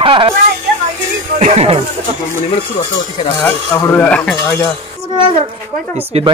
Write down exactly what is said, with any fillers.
Speed